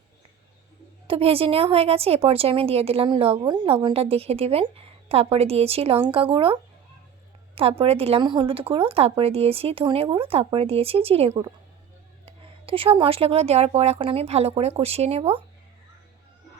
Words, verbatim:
তো ভেজে নেওয়া হয়ে গেছে। এ পর্যায়ে আমি দিয়ে দিলাম লবণ, লবণটা দেখে দিবেন। তারপরে দিয়েছি লঙ্কা গুঁড়ো, তারপরে দিলাম হলুদ গুঁড়ো, তারপরে দিয়েছি ধনে গুঁড়ো, তারপরে দিয়েছি জিরে গুঁড়ো। তো সব মশলাগুলো দেওয়ার পর এখন আমি ভালো করে কষিয়ে নেব।